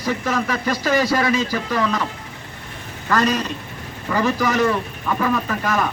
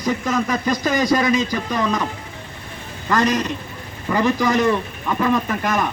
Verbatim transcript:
శక్తులంతా test వేశారని చెప్తూ ఉన్నాం. కానీ ప్రభుత్వాలు అప్రమత్తం కాల.